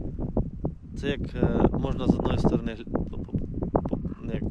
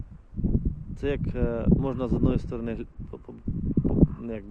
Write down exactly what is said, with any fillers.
Це як можна з одної сторони, як